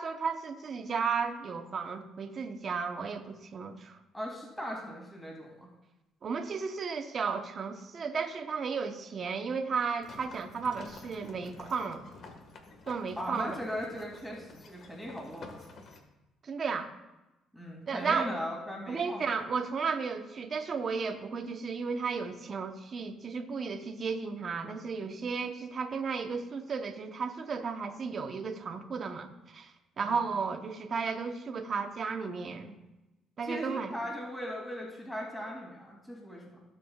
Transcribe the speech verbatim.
说他是自己家有房，回自己家，我也不清楚。啊，是大城市那种吗？我们其实是小城市，但是他很有钱，因为他他讲他爸爸是煤矿，做煤矿的。啊，那这个这个确实，这个肯定好过。真的呀？嗯。然后我跟你讲，我从来没有去，但是我也不会就是因为他有钱，我去就是故意的去接近他。但是有些就是他跟他一个宿舍的，就是他宿舍他还是有一个床铺的嘛。然后就是大家都去过他家里面，大家都买。他就为了为了去他家里面啊，这是为什么？